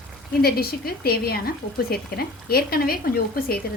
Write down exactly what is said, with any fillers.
இந்த டிஷ்ஷுக்கு தேவையான உப்பு சேர்த்துக்கிறேன். ஏற்கனவே கொஞ்சம் உப்பு சேர்த்துருந்தேன்.